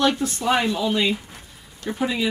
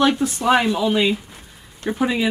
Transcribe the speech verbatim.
like the slime, only you're putting in